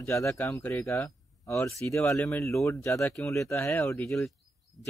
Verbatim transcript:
ज़्यादा काम करेगा और सीधे वाले में लोड ज़्यादा क्यों लेता है और डीजल